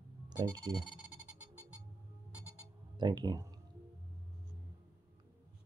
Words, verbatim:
Thank you. Thank you.